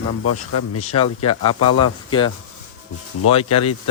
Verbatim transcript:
Bundan boshqa Mishalka, Apolovka, Loy Karita